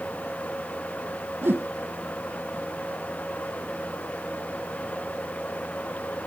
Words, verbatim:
(no speech)